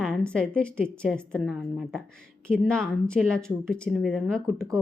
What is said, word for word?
Hands అయితే stitch చేస్తున్నాను అనమాట. కింద అంచు ఇలా చూపించిన విధంగా కుట్టుకో